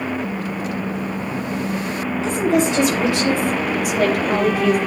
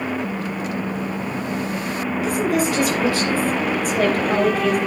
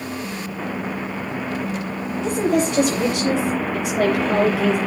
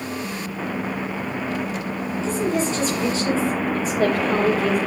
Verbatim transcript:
Isn't this just riches? Exclaimed Polly, gazing